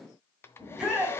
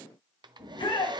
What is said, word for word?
(no speech)